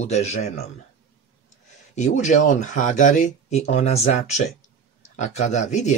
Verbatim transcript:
bude ženom. I uđe on Hagari i ona zače, a kada vidje